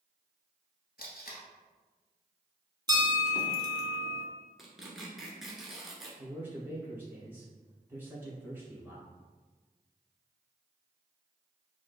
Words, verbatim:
The worst of bakers is, they're such adversity, Bob.